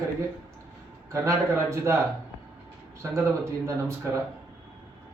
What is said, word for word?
ಕರ್ನಾಟಕ ರಾಜ್ಯದ ಸಂಘದ ವತಿಯಿಂದ ನಮಸ್ಕಾರ.